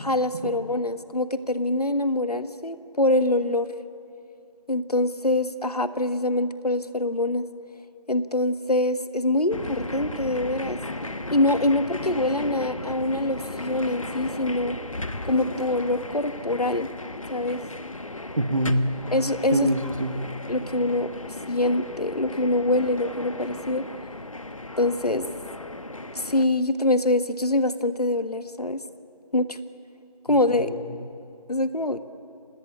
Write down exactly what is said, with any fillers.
a las feromonas, como que termina de enamorarse por el olor. Entonces, ajá, precisamente por las feromonas. Entonces, es muy importante, de veras. Y no, y no porque huelan a, a una loción en sí, sino como tu olor corporal, ¿sabes? Ujú. Eso, Sí, eso es sí, sí, sí. lo que uno siente, lo que uno huele, lo que uno percibe. Entonces, sí, yo también soy así. Yo soy bastante de oler, ¿sabes? Mucho. Como de, soy como